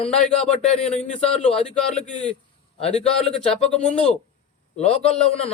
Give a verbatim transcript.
ఉన్నాయి కాబట్టే నేను ఇన్నిసార్లు అధికారులకి అధికారులకు చెప్పక ముందు లోకల్లో ఉన్న